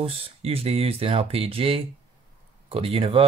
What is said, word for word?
usually used in R P G. Got the universe.